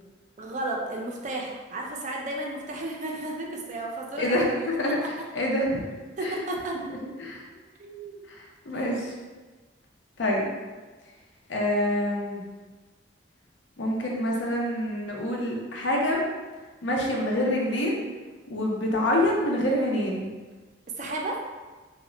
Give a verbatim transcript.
غلط. المفتاح. عارفه ساعات دايما المفتاح بس هي ايه ده؟ فاصوليا. ايه ده؟ ماشي. طيب آم، ممكن مثلا نقول حاجة ماشية من غير رجلين وبتعيط من غير عينين. السحابه.